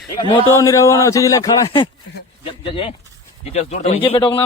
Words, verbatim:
मोटो नहीं रहो ना उसी जिले खड़ा है इनके बेटों का